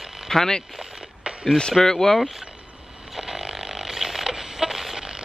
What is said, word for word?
panic in the spirit world.